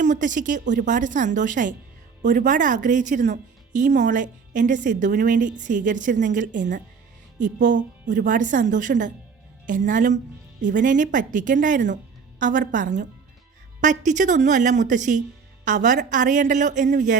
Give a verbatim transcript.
മുത്തശ്ശിക്ക് ഒരുപാട് സന്തോഷമായി. ഒരുപാട് ആഗ്രഹിച്ചിരുന്നു ഈ മോളെ എൻ്റെ സിദ്ധുവിന് വേണ്ടി സ്വീകരിച്ചിരുന്നെങ്കിൽ എന്ന്. ഇപ്പോൾ ഒരുപാട് സന്തോഷമുണ്ട്. എന്നാലും ഇവനെന്നെ പറ്റിക്കണ്ടായിരുന്നു, അവർ പറഞ്ഞു. പറ്റിച്ചതൊന്നുമല്ല മുത്തശ്ശി, അവർ അറിയണ്ടല്ലോ എന്ന് വിചാരിച്ചു